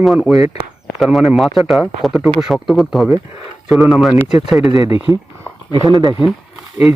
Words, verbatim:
পরিমাণ ওয়েট, তার মানে মাচাটা কতটুকু শক্ত করতে হবে চলুন আমরা নিচের সাইডে যেয়ে দেখি। এখানে দেখেন এই